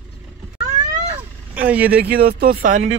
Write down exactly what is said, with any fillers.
ये देखिए दोस्तों, सानवी